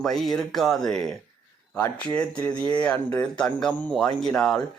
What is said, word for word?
இருக்காது. அட்சய திருதியை அன்று தங்கம் வாங்கினால்